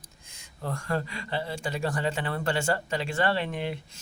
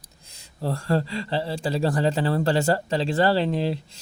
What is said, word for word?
Oo, ah, talagang halata naman pala sa talaga sa'kin, eh.